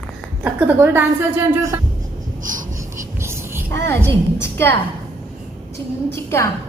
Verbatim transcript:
തക്ക തക്ക ഒരു ഡാൻസ് കളിച്ചാൽ ചോദിക്കാം. ആ ചിഞ്ചിക്ക ചിഞ്ചിക്ക